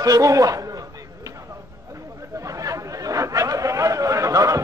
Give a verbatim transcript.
روح